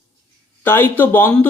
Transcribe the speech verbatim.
তাই তো বন্ধ